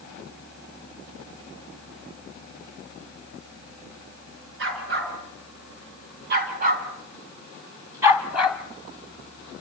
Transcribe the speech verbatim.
(no speech)